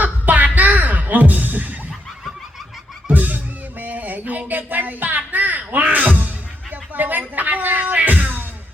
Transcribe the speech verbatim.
ปาดหน้าแม่อยู่ไอ้เด็กแว้นปาดหน้าว้าวเด็กแว้นปาดหน้า